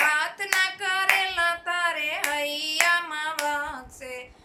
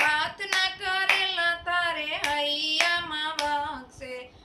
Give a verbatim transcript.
પ્રાર્થના કરેલા તારે હૈયામાં વાગશે.